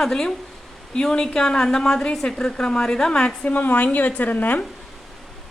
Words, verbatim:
அதுலேயும் யூனிகான் அந்த மாதிரி செட் இருக்கிற மாதிரி தான் மேக்ஸிமம் வாங்கி வச்சுருந்தேன்.